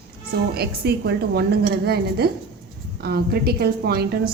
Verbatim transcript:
so X equal to ஒன்றுங்கிறது தான் என்னது critical பாயிண்ட்டுன்னு